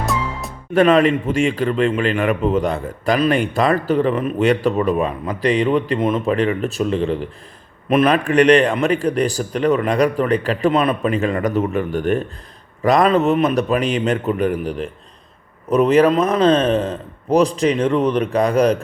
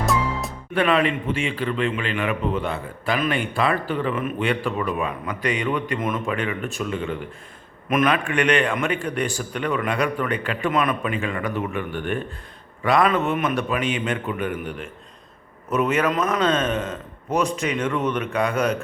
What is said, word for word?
இந்த நாளின் புதிய கிருபை உங்களை நிரப்புவதாக. தன்னை தாழ்த்துகிறவன் உயர்த்தப்படுவான். மத்தேயு இருபத்தி மூணு பனிரெண்டு சொல்லுகிறது. முன் நாட்களிலே அமெரிக்க தேசத்தில் ஒரு நகரத்தினுடைய கட்டுமான பணிகள் நடந்து கொண்டிருந்தது. இராணுவம் அந்த பணியை மேற்கொண்டிருந்தது. ஒரு உயரமான போஸ்டை நிறுவுவதற்காக